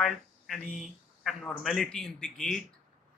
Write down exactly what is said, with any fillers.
any abnormality in the gate